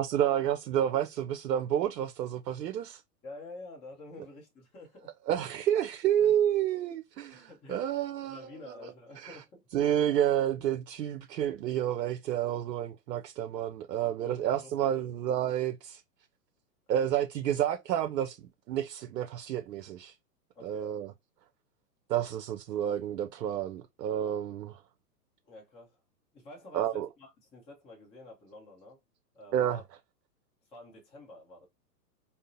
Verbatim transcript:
Hast du da, hast du da, weißt du, bist du da im Boot, was da so passiert ist? Ja, ja, ja, da hat er mir berichtet. Lawine, Alter. Digga, der Typ killt mich auch echt, der ist auch so ein Knacks, der Mann. Ähm, ja, das erste Mal seit, äh, seit die gesagt haben, dass nichts mehr passiert mäßig. Okay. Äh, das ist sozusagen der Plan. Ähm, Ja, krass. Ich weiß noch, als ich, aber, letztes Mal, als ich den das letzte Mal gesehen habe in London, ne? Ähm, ja, war, es war im Dezember, war das.